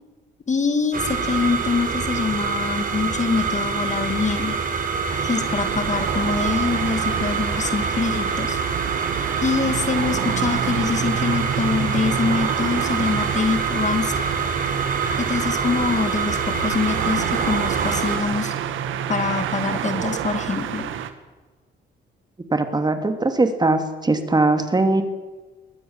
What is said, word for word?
Y sé que hay un tema que se llama mucho el método bola de nieve, que es para pagar como deudas y poderlos sin créditos. Y ese lo he escuchado que ellos dicen que el autor de ese método se llama Dave Ramsey. Entonces es como de los pocos métodos que conozco así, digamos, para pagar deudas, por ejemplo. Y para pagar deudas, si estás, si estás eh,